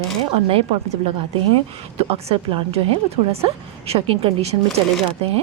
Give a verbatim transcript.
है और नए पॉट में जब लगाते हैं तो अक्सर प्लांट जो है वो थोड़ा सा शॉकिंग कंडीशन में चले जाते हैं।